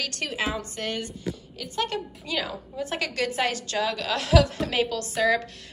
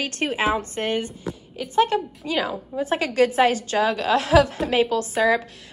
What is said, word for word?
thirty-two ounces. It's like a, you know, it's like a good sized jug of maple syrup.